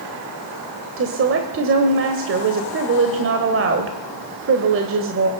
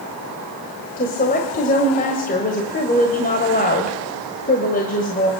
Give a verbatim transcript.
To select his own master was a privilege not allowed. Privilege is the